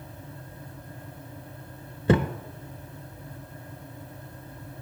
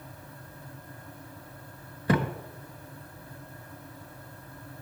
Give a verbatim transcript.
(no speech)